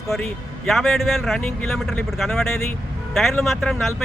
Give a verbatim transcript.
యాభై ఏడు వేలు రన్నింగ్ కిలోమీటర్లు ఇప్పుడు కనబడేది. టైర్లు మాత్రం నలభై